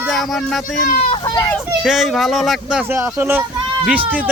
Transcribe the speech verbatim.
আমার নাতিন সেই ভালো লাগতেছে আসলে বৃষ্টিতে